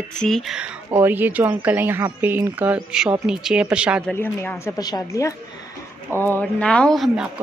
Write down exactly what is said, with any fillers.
सी। और ये जो अंकल हैं यहाँ पे, इनका शॉप नीचे है प्रसाद वाली, हमने यहाँ से प्रसाद लिया। और नाउ हम आपको